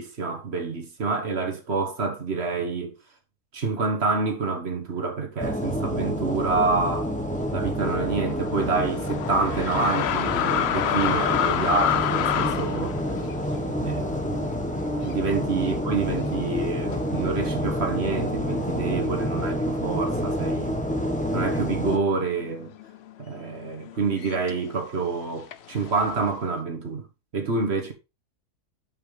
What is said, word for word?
Bellissima, bellissima. E la risposta ti direi cinquanta anni con avventura, perché senza avventura la vita non è niente. Poi dai settanta in avanti, declino, gli altri, nel senso, eh, diventi, poi diventi, non riesci più a fare niente, diventi debole, non hai più forza, sei, non hai più vigore. eh, quindi direi proprio cinquanta ma con avventura. E tu invece?